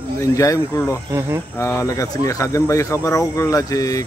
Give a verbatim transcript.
انجایم کړو لکه څنګه خادم به خبر او کړل چې